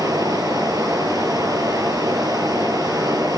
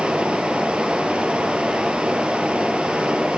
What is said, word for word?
(no speech)